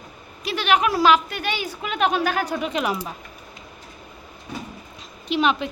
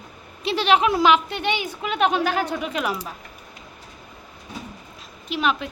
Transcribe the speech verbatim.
কিন্তু যখন মাপতে যাই স্কুলে তখন দেখা ছোটকে লম্বা। কি মাপে